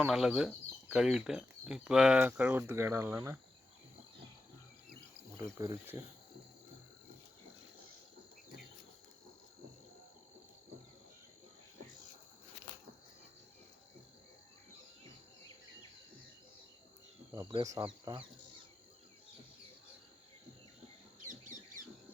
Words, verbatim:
நல்லது. கழுவிட்டு இப்போ கழுவுறதுக்கு இடம் இல்லைன்னா ஒரு பிரித்து அப்படியே சாப்பிட்டா